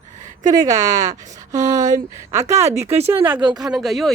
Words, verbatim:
그래가 아, 아까 니크시언학원 가는 거 요